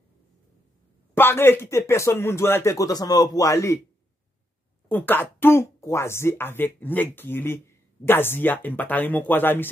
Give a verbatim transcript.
Pare quitter personne moun journal tel kontan sama pour aller. Ou ka tout croiser avec nèg qui li Gazia et m'pa ta remon croiser ami